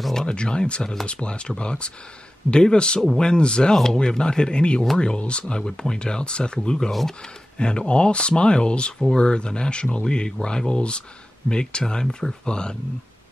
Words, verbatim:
A lot of Giants out of this blaster box. Davis Wenzel. We have not hit any Orioles, I would point out. Seth Lugo. And all smiles for the National League. Rivals make time for fun.